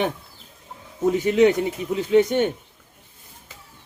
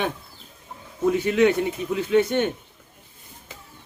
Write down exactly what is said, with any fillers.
পুলিশে লই আছে নাকি? পুলিশ লইছে?